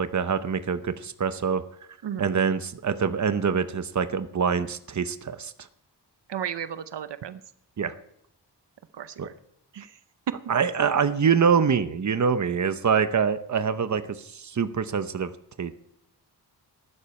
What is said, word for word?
like that, how to make a good espresso. Mm-hmm. And then at the end of it, it's like a blind taste test. And were you able to tell the difference? Yeah. Of course you were. I, I, you know me, you know me. It's like I, I have a, like a super sensitive taste.